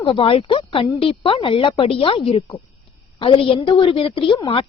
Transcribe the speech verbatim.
உங்க வாழ்க்கை கண்டிப்பா நல்லபடியா இருக்கும். அதுல எந்த ஒரு விதத்திலையும் மாற்று